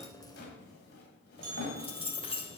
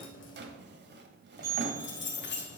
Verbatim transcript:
(no speech)